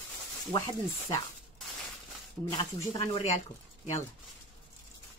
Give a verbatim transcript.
واحد نص ساعه ومن غتوجد غنوريها لكم. يلا